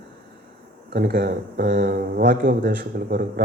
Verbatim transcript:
కనుక వాక్యోపదేశకుల కొరకు